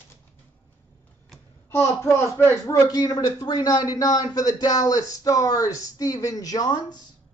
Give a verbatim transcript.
Hot Prospects rookie number to three ninety-nine for the Dallas Stars, Stephen Johns.